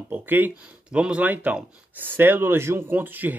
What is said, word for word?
ok? Vamos lá então. Cédulas de um conto de